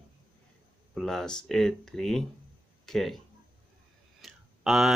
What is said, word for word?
plus A three K. And